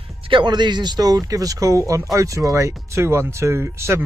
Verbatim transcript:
To get one of these installed, give us a call on oh two oh eight, two one two, seven